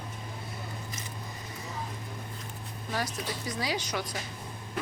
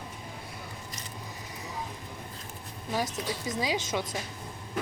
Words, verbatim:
Настя, ти впізнаєш, що це?